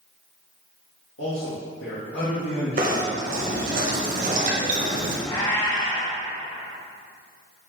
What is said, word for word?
Also, they are utterly unjust.